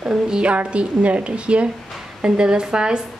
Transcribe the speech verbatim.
N E R D, nerd here, and the size